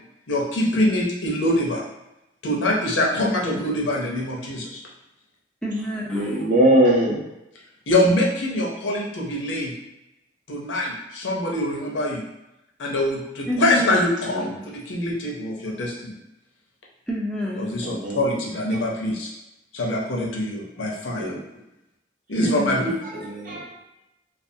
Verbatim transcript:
You're keeping it in Lo-Debar. Tonight, it shall come out of Lo-Debar in the name of Jesus. Amen. You're making your calling to be lame. Tonight, somebody will remember you, and they will request that you come to the kingly table of your destiny. Mm-hmm. Because this authority that never please shall be accorded to you by fire. This is from my book.